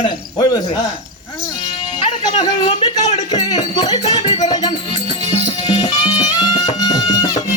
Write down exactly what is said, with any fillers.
போய் பேசுறேன். அடுக்க மகள் நம்பிக்கை துரைசாமி விரையன்